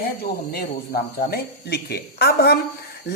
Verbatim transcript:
हैं जो हमने रोजनामचा में लिखे। अब हम